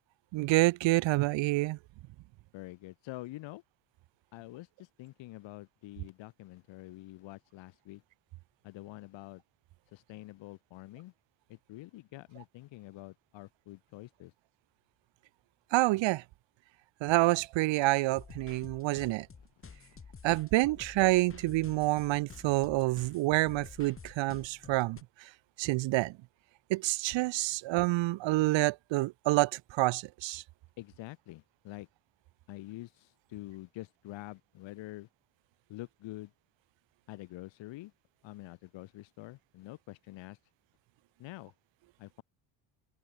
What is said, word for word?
Good, good. How about you? Very good. So, you know, I was just thinking about the documentary we watched last week, uh, the one about sustainable farming. It really got me thinking about our food choices. Oh, yeah. That was pretty eye opening, wasn't it? I've been trying to be more mindful of where my food comes from since then. It's just um, a lot of, a lot to process. Exactly. Like I used to just grab whether look good at a grocery, I mean at the grocery store, no question asked. Now, I